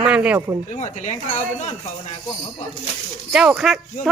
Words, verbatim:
มาแล้วพุ่นเจ้าคัก